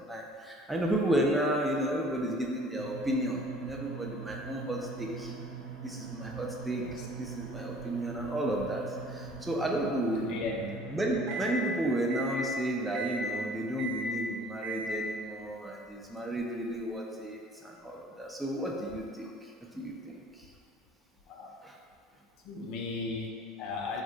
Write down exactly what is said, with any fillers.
Like I know people were now, you know, everybody's getting their opinion. Everybody, my own hot take. This is my hot take. This is my opinion, and all of that. So I don't know. Yeah. Many many people were now saying that you know they don't believe in marriage anymore, and is marriage really worth it, and all of that. So what do you think? What do you think? To me, uh,